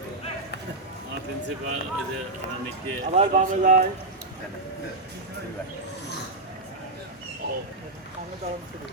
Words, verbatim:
আমার প্রিন্সিপাল এই যে অনেককে আবার বামে যায় ও